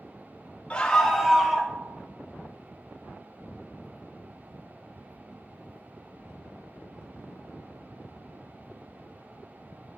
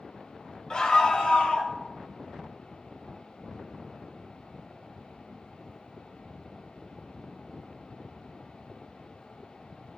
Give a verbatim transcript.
(no speech)